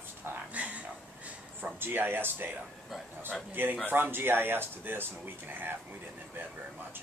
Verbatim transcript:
time, you know, from G I S data. Right. You know, so right. getting right. from G I S to this in a week and a half, and we didn't embed very much.